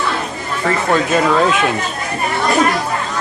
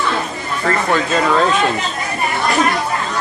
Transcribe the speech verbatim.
Three, four generations.